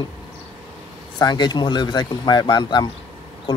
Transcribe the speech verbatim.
sang cái mua lời với sai con mày bàn tầm